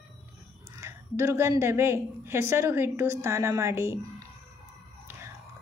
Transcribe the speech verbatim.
ದುರ್ಗಂಧವೇ ಹೆಸರು ಇಟ್ಟು ಸ್ನಾನ ಮಾಡಿ.